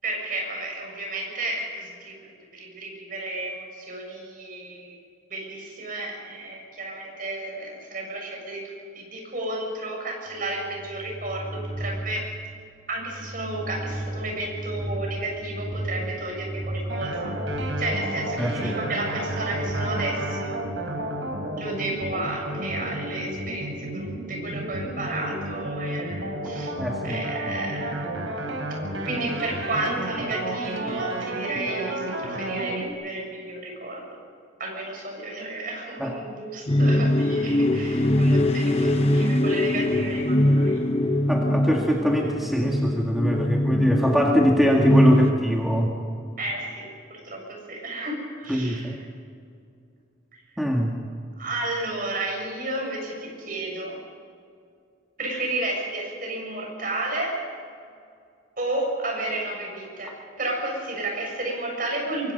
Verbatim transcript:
Perché vabbè, ovviamente è positiv ri rivivere emozioni bellissime, ehm, chiaramente sarebbe la scelta di tutti. Di contro, cancellare il peggior ricordo potrebbe anche se sono anche se è stato un evento negativo, potrebbe togliermi qualcosa. Cioè, nel senso che Eh sì. comunque a me la persona che sono adesso lo devo anche alle esperienze brutte, quello che ho imparato, ehm, Eh sì. ehm, quindi per quanto negativo ti direi sì, preferirei rivivere il miglior ricordo. Almeno so di avere Beh un boost di emozioni positive, quelle negative rimangono lì. Ha ha perfettamente senso secondo me, perché come dire, fa parte di te anche quello cattivo. Eh sì, purtroppo sì. Quindi sì. Mh. Allora, io invece ti chiedo preferiresti essere immortale o avere nove vite? Però considera che essere immortale vuol